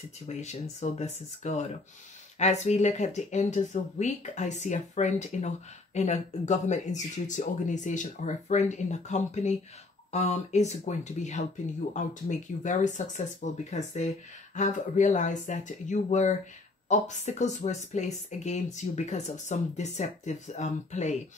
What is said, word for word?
situation. So this is good. As we look at the end of the week, I see a friend in a in a government institute, organization, or a friend in a company um, is going to be helping you out to make you very successful, because they have realized that you were obstacles were placed against you because of some deceptive um, play.